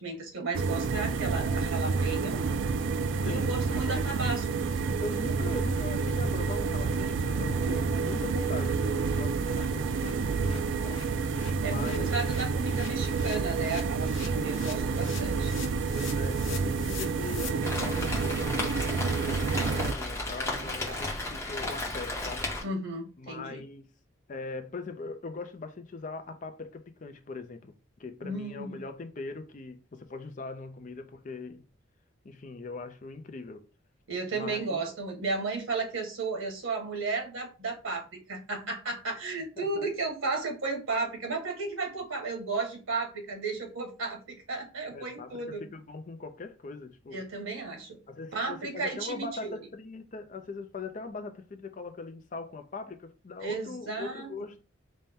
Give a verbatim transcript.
pimentas que eu mais gosto é aquela a jalapeño. E eu gosto muito da tabasco. Eu nunca vi ela botar É muito usado na comida mexicana, né? A jalapeño eu gosto bastante. Uhum, Mas, é, por exemplo, eu, eu gosto bastante de usar a páprica picante, por exemplo, que pra mim é o melhor tempero que você pode usar numa comida, porque, enfim, eu acho incrível. Eu também Mas, gosto muito. Minha mãe fala que eu sou, eu sou a mulher da, da páprica. Tudo que eu faço eu ponho páprica. Mas pra que que vai pôr páprica? Eu gosto de páprica, deixa eu pôr páprica. Eu é, ponho páprica tudo. Fica bom com qualquer coisa, tipo, Eu também acho. às vezes você faz Páprica e até uma batata chimichurri. frita, às vezes você faz até uma batata frita e coloca ali sal com a páprica, dá outro, outro Exato. gosto.